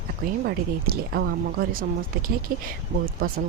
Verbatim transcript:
ତାକୁ ହିଁ ବାଡ଼ି ଦେଇଥିଲି। ଆଉ ଆମ ଘରେ ସମସ୍ତେ ଖାଇକି ବହୁତ ପସନ୍ଦ